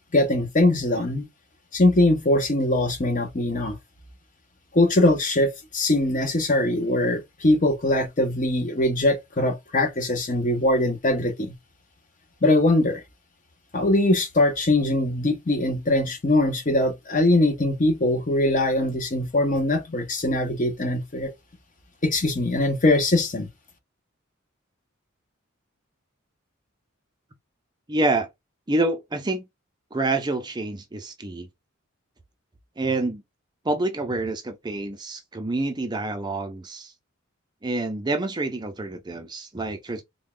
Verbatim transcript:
getting things done, simply enforcing laws may not be enough. Cultural shifts seem necessary where people collectively reject corrupt practices and reward integrity. But I wonder, how do you start changing deeply entrenched norms without alienating people who rely on these informal networks to navigate an unfair, excuse me, an unfair system? Yeah, you know, I think gradual change is key. And public awareness campaigns, community dialogues, and demonstrating alternatives like trans-